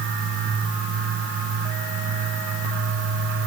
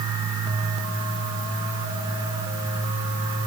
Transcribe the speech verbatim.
(no speech)